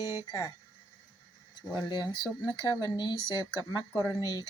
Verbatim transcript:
ค่ะถั่วเหลืองซุปนะคะวันนี้เสิร์ฟกับมักกะโรนี